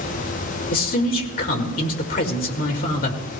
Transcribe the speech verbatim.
As soon as you come into the presence of my father,